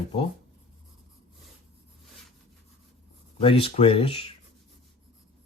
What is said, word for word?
very squarish.